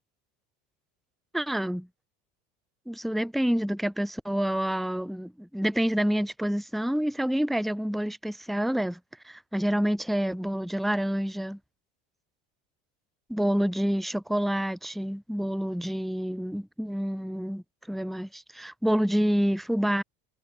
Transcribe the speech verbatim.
Ah, isso depende do que a pessoa. Depende da minha disposição e se alguém pede algum bolo especial, eu levo. Mas geralmente é bolo de laranja, bolo de chocolate, bolo de. Hum, deixa eu ver mais. Bolo de fubá.